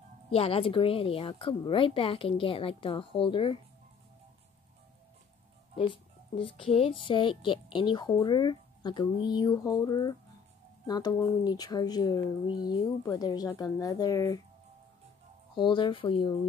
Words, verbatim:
Yeah, that's a great idea. I'll come right back and get like the holder. This this kid said get any holder, like a Wii U holder. Not the one when you charge your Wii U, but there's like another holder for your Wii U.